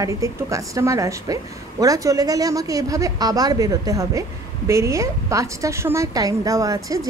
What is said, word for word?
বাড়িতে একটু কাস্টমার আসবে, ওরা চলে গেলে আমাকে এভাবে আবার বেরোতে হবে। বেরিয়ে পাঁচটার সময় টাইম দেওয়া আছে যে